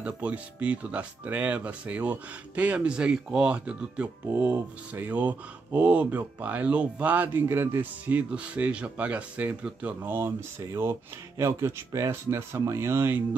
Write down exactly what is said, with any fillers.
por espírito das trevas, Senhor. Tenha misericórdia do teu povo, Senhor. Oh, meu Pai, louvado e engrandecido seja para sempre o teu nome, Senhor. É o que eu te peço nessa manhã, em